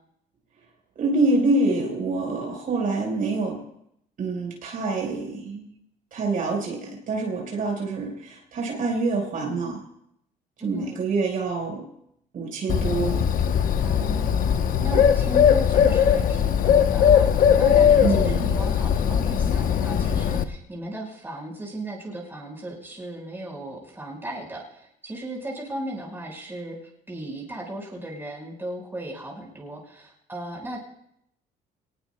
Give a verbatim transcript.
历历我后来没有，嗯，太太了解，但是我知道就是它是按月还嘛，就每个月要五千多。那五千多确实挺多的。那但是其实嗯。你往好的方面想的话，其实你们的房子现在住的房子是没有房贷的，其实在这方面的话是比大多数的人都会好很多。呃，那